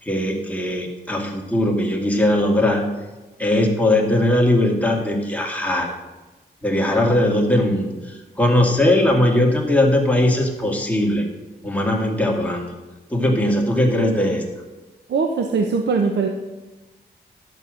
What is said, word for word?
que, que a futuro que yo quisiera lograr es poder tener la libertad de viajar, de viajar alrededor del mundo, conocer la mayor cantidad de países posible, humanamente hablando. ¿Tú qué piensas? ¿Tú qué crees de esto? Uf, estoy súper, súper